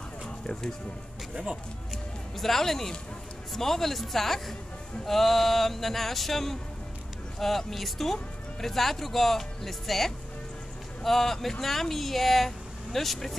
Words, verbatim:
Ja, Gremo. Pozdravljeni. Smo v Lescah uh, na našem uh, mestu pred zadrugo Lesce. Uh, med nami je naš predsednik